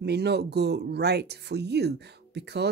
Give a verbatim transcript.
may not go right for you, because